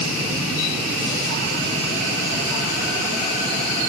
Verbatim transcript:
(no speech)